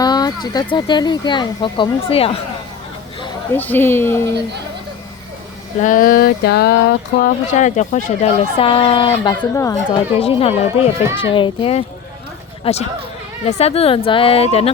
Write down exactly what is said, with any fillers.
啊，记得在这里cái họ cúng xíu cái gì là cho khoa phụ cha là cho khoa sẽ đâu là xa bà xin nó rồi cái gì nào là bây giờ phải chơi thế à chứ là sao tôi rồi cho nó